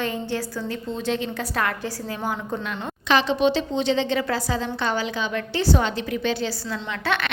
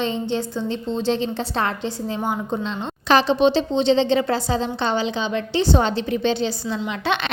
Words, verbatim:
ఏం చేస్తుంది, పూజకి ఇంకా స్టార్ట్ చేసిందేమో అనుకున్నాను. కాకపోతే పూజ దగ్గర ప్రసాదం కావాలి కాబట్టి సో అది ప్రిపేర్ చేస్తుంది అనమాట.